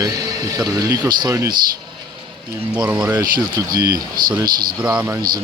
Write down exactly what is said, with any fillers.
je kar veliko stojnic in moramo reči, da tudi so res izbrana in zanimiva.